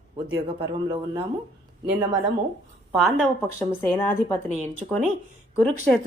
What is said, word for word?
ఉద్యోగ పర్వంలో ఉన్నాము. నిన్న మనము పాండవ పక్షము సేనాధిపతిని ఎంచుకొని కురుక్షేత్ర